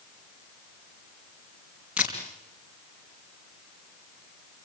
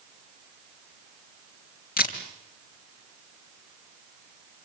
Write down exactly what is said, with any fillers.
(no speech)